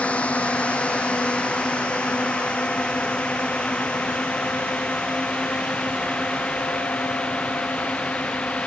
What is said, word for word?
(no speech)